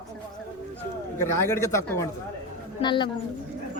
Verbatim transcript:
ఇంకా రాయగడికి తక్కువ ఉంటుంది. నల్ల